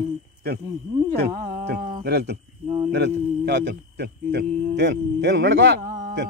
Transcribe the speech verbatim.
ತಿನ್ ತಿನ್ ತಿನ್ ನರೆಲ್ ತಿನ್ ನರೆಲ್ ತಿನ್ ತಿನ್ ತಿನ್ ತಿನ್ ತಿನ್ ನಡ್ಕೋ ತಿನ್